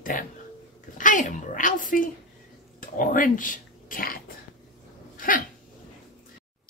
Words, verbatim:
them. Because I am Ralphie, the orange cat. Huh.